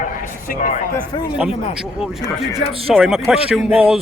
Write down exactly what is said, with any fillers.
I'm, what was your question? Sorry, my question was